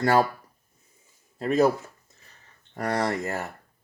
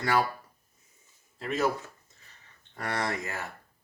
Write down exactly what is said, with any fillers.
Now, here we go. Uh, yeah.